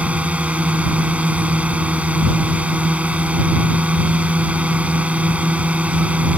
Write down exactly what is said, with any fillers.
(no speech)